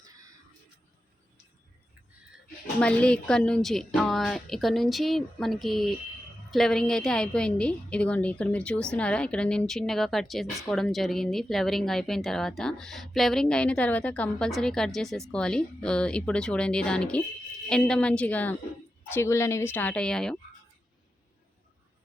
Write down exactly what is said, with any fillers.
మళ్ళీ ఇక్కడ నుంచి ఇక్కడ నుంచి మనకి ఫ్లేవరింగ్ అయితే అయిపోయింది. ఇదిగోండి ఇక్కడ మీరు చూస్తున్నారా, ఇక్కడ నేను చిన్నగా కట్ చేసేసుకోవడం జరిగింది. ఫ్లేవరింగ్ అయిపోయిన తర్వాత ఫ్లేవరింగ్ అయిన తర్వాత కంపల్సరీ కట్ చేసేసుకోవాలి. ఇప్పుడు చూడండి దానికి ఎంత మంచిగా చిగుళ్ళు అనేవి స్టార్ట్ అయ్యాయో.